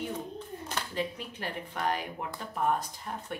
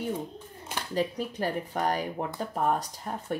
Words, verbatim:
you. Let me clarify what the past have for